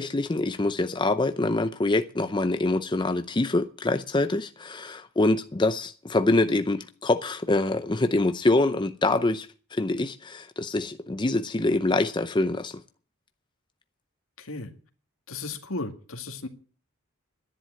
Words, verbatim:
Ich muss jetzt arbeiten an meinem Projekt, noch mal 'ne emotionale Tiefe gleichzeitig. Und das verbindet eben Kopf, äh, mit Emotionen und dadurch finde ich, dass sich diese Ziele eben leichter erfüllen lassen. Okay, das ist cool. Das ist 'n